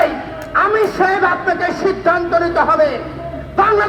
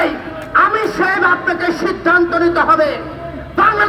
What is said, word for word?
আমি সাহেব আপনাকে সিদ্ধান্ত নিতে হবে।